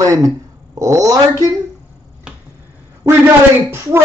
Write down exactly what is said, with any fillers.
Larkin. We've got a pro